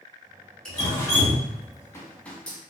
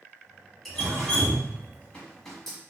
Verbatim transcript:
(no speech)